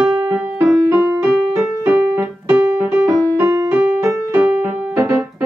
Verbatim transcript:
(no speech)